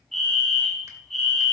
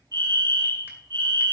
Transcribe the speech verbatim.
(no speech)